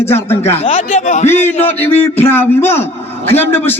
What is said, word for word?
Jartangka. We not we pravi ma. Kelam de